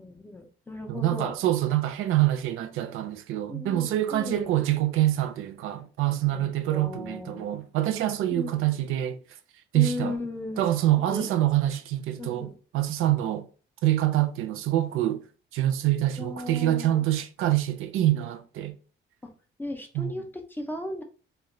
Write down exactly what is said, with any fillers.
なるほど。なんか、そうそう、なんか変な話になっちゃったんですけど、でもうん、そういう感じで、こう、自己研鑽というか、パーソナルデベロップメントも、私はそういう形で、うでした。だかん、らその、あずさんのお話聞いてるうん、と、あずさんの取り方っていうのすごく純粋だし、目的がちゃんとしっかりしてていいなって。あ、ね、人によっうん、て違うんだ。